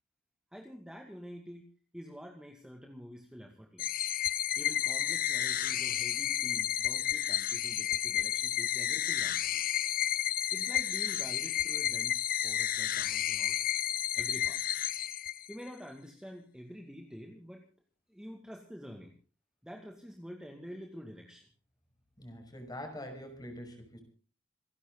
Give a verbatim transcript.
I think that unity is what makes certain movies feel effortless. Even complex narratives or heavy themes don't feel confusing because the direction keeps everything right. It's like being guided through a dense forest by someone who knows every path. You may not understand every detail, but you trust the journey. That trust is built entirely through direction. Yeah, actually, that idea of leadership is